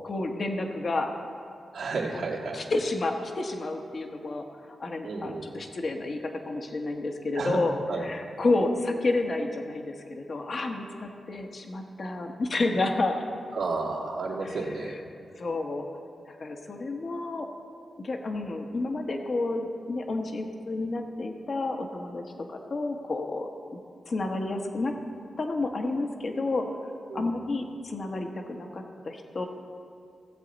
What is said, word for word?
こう連絡が来てしまう来てしまうっていうのもあれ、あのちょっと失礼な言い方かもしれないんですけれど、こう避けれないじゃないですけれど、ああ見つかってしまったみたいな、ああありますよね。そうだからそれも逆、うん、今までこうね音信不通になっていたお友達とかとこうつながりやすくなったのもありますけど、あんまりつながりたくなかった人